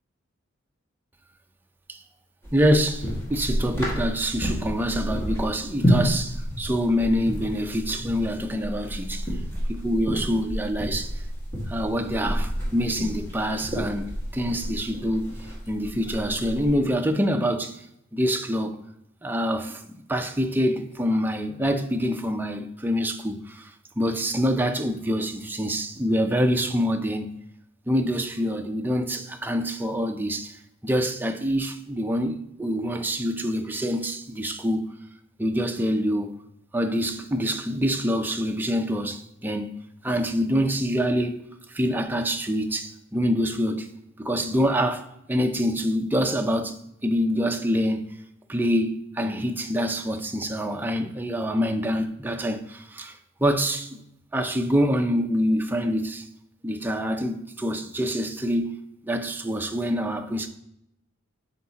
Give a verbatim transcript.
Yes, it's a topic that we should converse about because it has so many benefits when we are talking about it. People will also realize uh, what they have missed in the past and things they should do in the future as well. You know, if you are talking about this club, I've participated from my right begin from my primary school, but it's not that obvious since we were very small then. During those period, we don't account for all this. Just that if the one who wants you to represent the school, they will just tell you, oh, this this this clubs represent us, then and you don't usually feel attached to it during those period because you don't have anything to just about maybe just learn, play, and hit. That's what's in our mind, our mind that, that time. But as we go on, we find it later. I think it was J S S three. That was when our principal